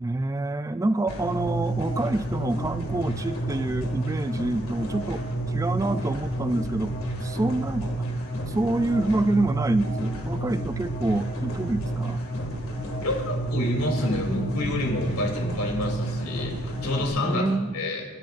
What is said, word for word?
えー、なんかあの若い人の観光地っていうイメージとちょっと違うなと思ったんですけど、そんな、そういうわけでもないんです。若い人結構行くんですか？いや、結構いますね。僕よりも若い人もいますし、ちょうどさんがつうん。で、